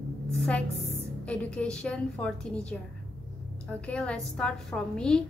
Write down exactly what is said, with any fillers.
sex education for teenager. Okay, let's start from me.